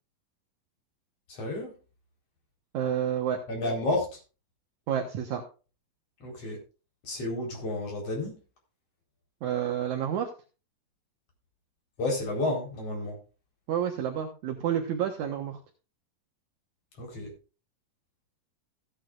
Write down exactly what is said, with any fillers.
Sérieux? Euh, ouais, La mer morte? ouais, c'est ça. Ok. C'est où, du coup, en Jordanie? Euh, la mer Morte? Ouais, c'est là-bas, hein, normalement. Ouais, ouais, c'est là-bas. Le point le plus bas, c'est la mer Morte. Ok.